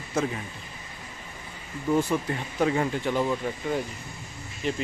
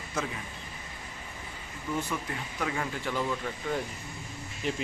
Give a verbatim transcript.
तिहत्तर घंटे दो सौ तिहत्तर घंटे चला हुआ ट्रैक्टर है जी। ये